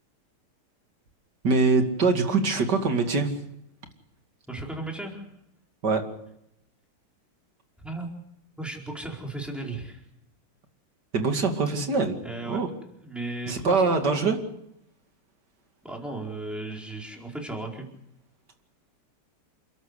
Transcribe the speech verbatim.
Mais toi, du coup, tu fais quoi comme métier? Moi, je fais quoi comme métier? Ouais. Ah, moi, je suis boxeur professionnel. T'es boxeur professionnel? Euh, ouais, Oh. mais C'est pas franchement, dangereux? bah non, euh, j'ai- je suis- en fait, je suis invaincu.